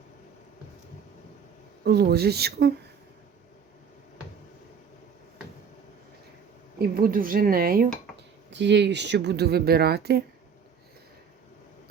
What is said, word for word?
ложечку і буду вже нею, тією, що буду вибирати,